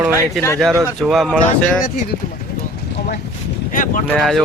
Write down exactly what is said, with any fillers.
અહીંથી નજારો જોવા મળે છે.